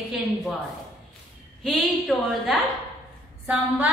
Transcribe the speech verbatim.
boy. He told that someone